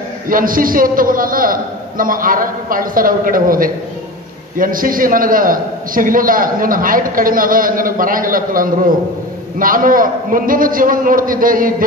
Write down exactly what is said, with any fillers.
N C C ತಗೊಳ್ಳಲ್ಲ ನಮ್ಮ R R P Patil sir ಅವ್ರ ಕಡೆ ಹೋದೆ. ಎನ್ ಸಿ ಸಿ ನನಗೆ ಸಿಗಲಿಲ್ಲ, ನಿನ್ನ ಹೈಟ್ ಕಡಿಮೆ ಅದ, ನಿನಗೆ ಬರಂಗಿಲ್ಲ ಅಂದರು. ನಾನು ಮುಂದಿನ ಜೀವನ ನೋಡ್ತಿದ್ದೆ. ಈ